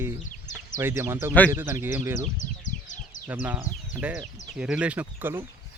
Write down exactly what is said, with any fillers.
వైద్యం అంతా అయితే దానికి ఏం లేదు. ఏమన్నా అంటే రిలేషన్ కుక్కలు